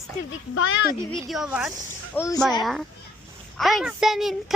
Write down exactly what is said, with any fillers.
Bayağı bir video var. Olacak. Bayağı. Kanka senin